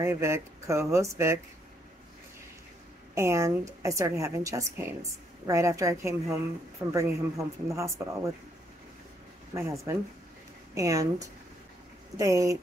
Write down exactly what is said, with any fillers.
Hi Vic, co-host Vic, and I started having chest pains right after I came home from bringing him home from the hospital with my husband, and they